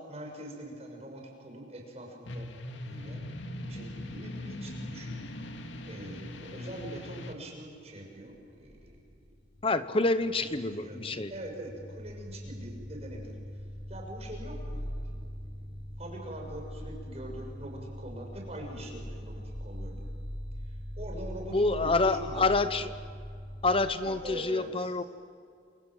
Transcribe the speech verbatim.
merkezde bir tane robotik kolun etrafında bir şekilde geçtiğini düşünüyorum. Ee, özel bir beton karışımı şey yapıyor. Ha, kule vinç gibi bu bir şey. Evet evet, kule vinç gibi de denebilir. Ya bu şey yok mu? Fabrikalarda sürekli gördüğüm robotik kollar hep aynı işi yapıyor, robotik kol böyle. Orada o robotik bu ara, araç araç montajı yapan robot